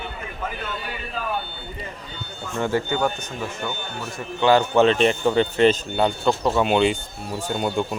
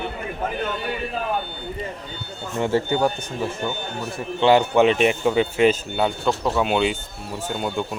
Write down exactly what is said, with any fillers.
আপনারা দেখতে পাচ্ছেন দর্শক, মরিচের কালার কোয়ালিটি একেবারে ফ্রেশ, লাল টকটকা মরিচ। মরিচের মধ্যে কোনো